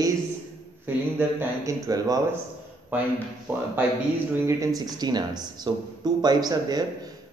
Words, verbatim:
is filling the tank in twelve hours, while pipe B is doing it in sixteen hours. So two pipes are there.